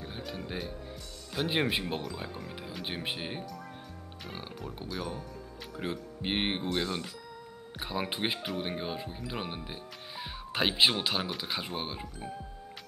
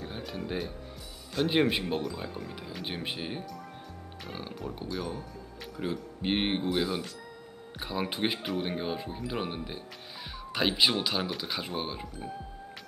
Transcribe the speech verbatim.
할 텐데 현지 음식 먹으러 갈 겁니다. 현지 음식 어, 먹을 거고요. 그리고 미국에선 가방 두 개씩 들고 다녀가지고 힘들었는데 다 입지도 못하는 것들 가져와가지고